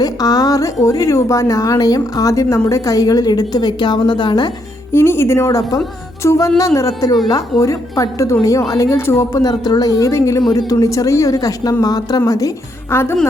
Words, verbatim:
ആറ് ഒരു രൂപ നാണയം ആദ്യം നമ്മുടെ കൈകളിൽ എടുത്തു വെക്കാവുന്നതാണ്. ഇനി ഇതിനോടൊപ്പം ചുവന്ന നിറത്തിലുള്ള ഒരു പട്ടുതുണിയോ അല്ലെങ്കിൽ ചുവപ്പ് നിറത്തിലുള്ള ഏതെങ്കിലും ഒരു തുണി, ചെറിയൊരു കഷ്ണം മാത്രം മതി. അതും